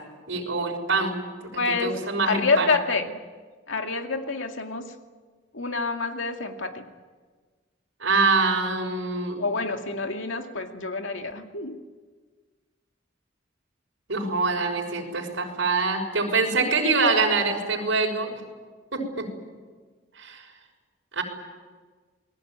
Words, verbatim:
Y, o el pan. Pues te más arriesgate, el pan. arriesgate y hacemos una más de desempate. Um, o bueno, si no adivinas, pues yo ganaría. No joda, me siento estafada. Yo pensé que yo iba a ganar este juego. ah.